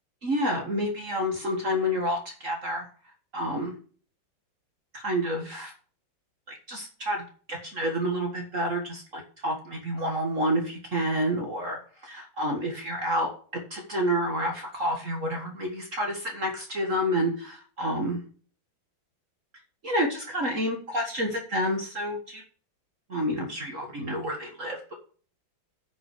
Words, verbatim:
Yeah, maybe, um, sometime when you're all together, um, kind of, like, just try to get to know them a little bit better, just, like, talk maybe one-on-one if you can, or, um, if you're out at to dinner or out for coffee or whatever, maybe s try to sit next to them and, um, you know, just kinda aim questions at them. So do you I mean, I'm sure you already know where they live, but